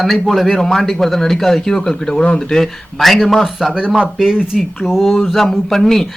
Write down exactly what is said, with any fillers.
தன்னை போலவே ரொமான்டிக் படத்தில் நடிக்காத ஹீரோக்கள் கிட்ட கூட வந்துட்டு பயங்கரமா சகஜமா பேசி க்ளோஸா மூவ் பண்ணி